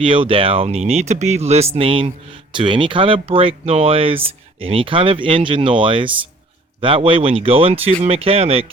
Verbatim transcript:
down. You need to be listening to any kind of brake noise, any kind of engine noise. That way when you go into the mechanic,